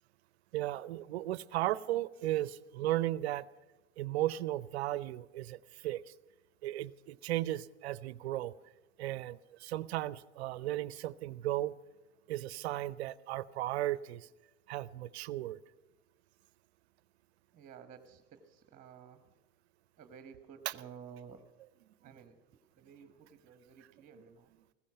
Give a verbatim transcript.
Yeah, wh- what's powerful is learning that emotional value isn't fixed. It, it, it changes as we grow. And sometimes uh, letting something go is a sign that our priorities have matured. Yeah, that's that's uh, a very good. Uh, I mean, the way you put it was very clear. You know,